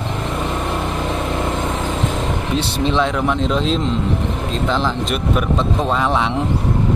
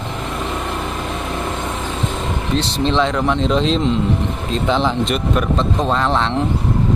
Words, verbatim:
Bismillahirrahmanirrahim. Kita lanjut berpetualang